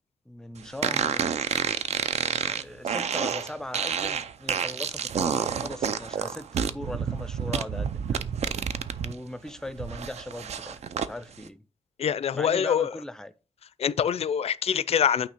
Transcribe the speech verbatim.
من شهر ستة ولا سبعة أقدم يخلصها في التخصص ست شهور ولا خمس شهور أقعد أقدم ومفيش فايدة وما نجحش برضه، مش عارف في إيه يعني. هو إيه كل حاجة؟ أنت قول لي احكي لي كده عن